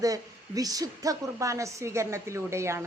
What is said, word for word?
ഇത് വിശുദ്ധ കുർബാന സ്വീകരണത്തിലൂടെയാണ്.